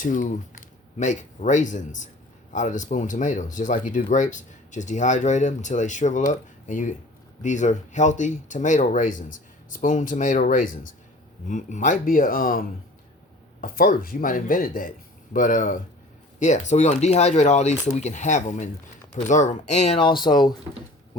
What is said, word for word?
to make raisins out of the spoon tomatoes. Just like you do grapes, just dehydrate them until they shrivel up. And you, these are healthy tomato raisins, spoon tomato raisins. M might be a um a first. You might have invented that. But uh, yeah. So we're gonna dehydrate all these so we can have them and preserve them, and also